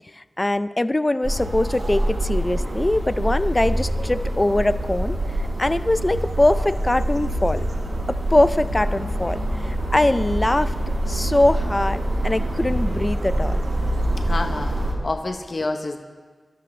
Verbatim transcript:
and everyone was supposed to take it seriously, but one guy just tripped over a cone, and it was like a perfect cartoon fall. A perfect cartoon fall. I laughed so hard and I couldn't breathe at all. Haha, office chaos is